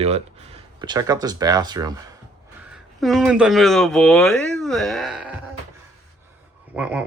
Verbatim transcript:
do it. But check out this bathroom. Oh, my little boys.